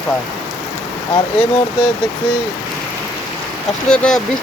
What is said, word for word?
আর এই মুহূর্তে দেখছি আসলে এটা